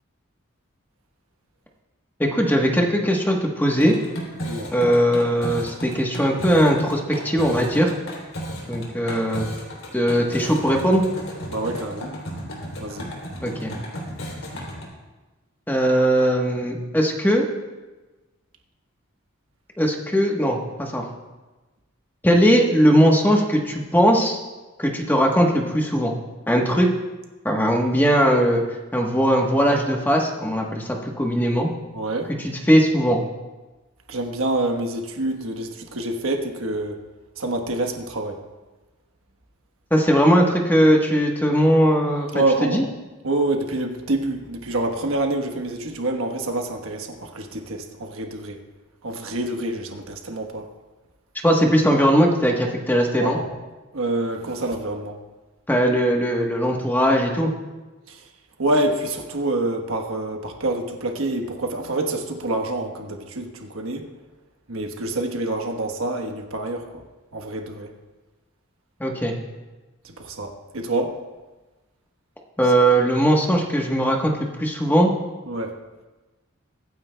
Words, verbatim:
Écoute, j'avais quelques questions à te poser. Dis-moi. Euh, c'est des questions un peu introspectives, on va dire. Donc, euh, te- t'es chaud pour répondre? Bah ouais, carrément. Vas-y. Ok. Euh, est-ce que, est-ce que, non, pas ça. Quel est le mensonge que tu penses que tu te racontes le plus souvent? Un truc, enfin, ou bien euh, un, vo- un voilage de face, comme on appelle ça plus communément, Ouais. que tu te fais souvent. J'aime bien euh, mes études, les études que j'ai faites et que ça m'intéresse mon travail. Ça, c'est vraiment un truc que tu te mens, euh, enfin, Ouais, tu te dis? vraiment. Ouais, ouais, depuis le début, depuis genre la première année où j'ai fait mes études, je dis ouais, mais en vrai ça va, c'est intéressant. Alors que je déteste, en vrai de vrai. En vrai de vrai, je- ça m'intéresse tellement pas. Je pense que c'est plus l'environnement qui t'a qui a fait que t'es resté, non? Euh, comment ça l'environnement? Enfin, le, le- le- l'entourage et tout. Ouais, et puis surtout euh, par, euh, par peur de tout plaquer et pourquoi faire. Enfin, en fait, c'est surtout pour l'argent, comme d'habitude, tu me connais. Mais parce que je savais qu'il y avait de l'argent dans ça et nulle part ailleurs, quoi. En vrai de vrai. Ok. C'est pour ça. Et toi? Euh, le mensonge que je me raconte le plus souvent, Ouais.